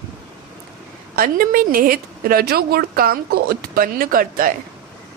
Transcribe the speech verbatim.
अन्न में निहित रजोगुण काम को उत्पन्न करता है।